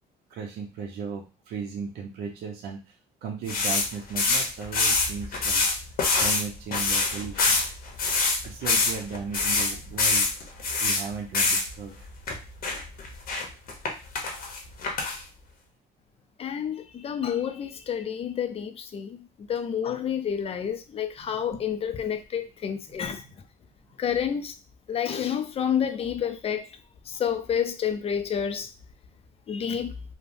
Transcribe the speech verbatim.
Crushing pressure, freezing temperatures, and complete darkness might not survive things like climate change or pollution. It's like we are damaging the world we haven't even discovered. And the more we study the deep sea, the more we realize like how interconnected things is. Currents like you know from the deep affect surface temperatures, deep